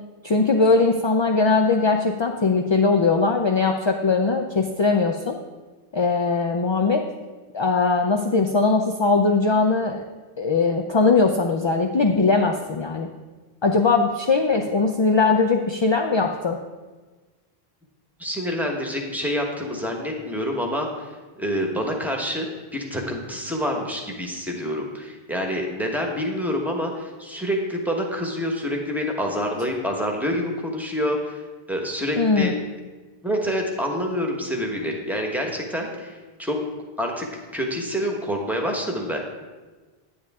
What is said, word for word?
Çünkü böyle insanlar genelde gerçekten tehlikeli oluyorlar ve ne yapacaklarını kestiremiyorsun. Eee, Muhammed, aaa, nasıl diyeyim, sana nasıl saldıracağını, eee, tanımıyorsan özellikle bilemezsin yani. Acaba bir şey mi, onu sinirlendirecek bir şeyler mi yaptın? Sinirlendirecek bir şey yaptığımı zannetmiyorum ama, eee, bana karşı bir takıntısı varmış gibi hissediyorum. Yani neden bilmiyorum ama sürekli bana kızıyor, sürekli beni azarlayıp azarlıyor gibi konuşuyor. Eee, sürekli Hımm. Evet, evet, anlamıyorum sebebini. Yani gerçekten çok artık kötü hissediyorum, korkmaya başladım ben.